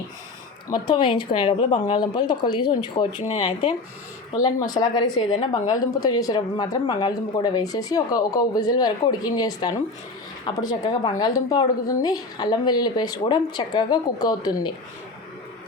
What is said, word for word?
మొత్తం వేయించుకునే లోపల బంగాళదుంపలు తొక్కలు తీసి ఉంచుకోవచ్చు. నేనైతే ఇలాంటి మసాలా కర్రీస్ ఏదైనా బంగాళదుంపతో చేసేటప్పుడు మాత్రం బంగాళదుంప కూడా వేసేసి ఒక ఒక విజిల్ వరకు ఉడికించేస్తాను. అప్పుడు చక్కగా బంగాళదుంప ఉడుకుతుంది, అల్లం వెల్లుల్లి పేస్ట్ కూడా చక్కగా కుక్ అవుతుంది.